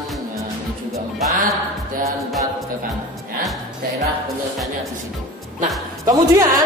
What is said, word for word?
ini juga empat dan empat ke kanan ya. Daerah penyelesaiannya di situ. Nah, kemudian